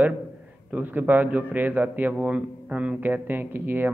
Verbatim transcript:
Verb. तो उसके बाद जो फ्रेज़ आती है वो हम कहते हैं कि ये